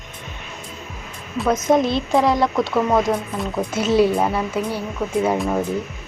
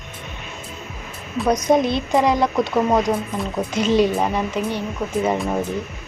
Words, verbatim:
ಬಸ್ಸಲ್ಲಿ ಈ ಥರ ಎಲ್ಲ ಕುತ್ಕೊಬೋದು ಅಂತ ನನಗೆ ಗೊತ್ತಿರಲಿಲ್ಲ. ನನ್ನ ತಂಗಿ ಹೆಂಗೆ ಕೂತಿದ್ದಾಳೆ ನೋಡಿ.